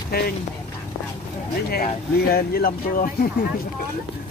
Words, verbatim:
Hên Lý Hên Lý Hên với Lâm Phương